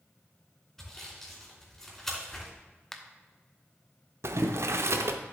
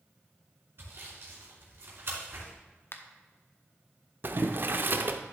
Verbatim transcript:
(no speech)